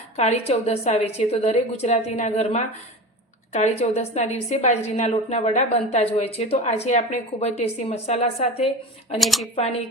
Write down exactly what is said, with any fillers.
કાળી ચૌદસ આવે છે તો દરેક ગુજરાતીના ઘરમાં કાળી ચૌદસના દિવસે બાજરીના લોટના વડા બનતા જ હોય છે। તો આજે આપણે ખૂબ જ ટેસ્ટી મસાલા સાથે અને ટીપાની